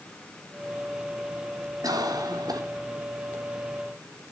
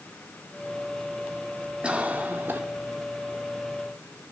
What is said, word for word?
(no speech)